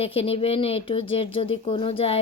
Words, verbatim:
দেখে নেবেন এ to Z যদি কোনো জায়গায়